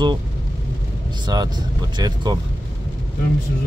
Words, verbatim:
sad početkom